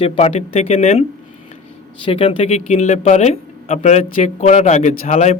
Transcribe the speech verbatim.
পার্টির থেকে নেন, সেখান থেকে কিনলে পারে আপনারা চেক করার আগে, ঝালাই